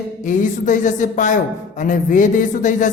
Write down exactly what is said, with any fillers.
એ શું થઈ જશે પાયો અને વેધ એ શું થઈ જશે